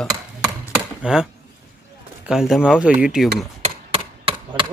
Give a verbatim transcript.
હા કાલ તમે આવશો યુટ્યુબમાં.